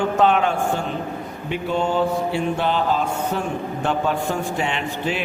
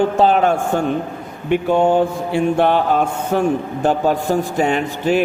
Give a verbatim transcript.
Uttarasan, because in the asana the person stands straight.